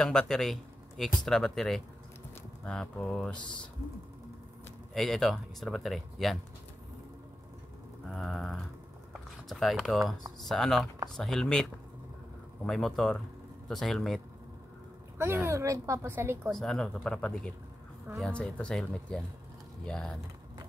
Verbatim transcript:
siyang battery, extra battery. Tapos eh, ito, extra battery. Yan. Ah, uh, at saka ito sa ano, sa helmet. Kung may motor, ito sa helmet. Ano yung red papa sa likod? Sa ano, ito para padikit. Ah. Yan, sa ito sa helmet yan. Yan.